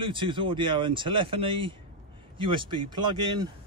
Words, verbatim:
Bluetooth audio and telephony, U S B plug-in,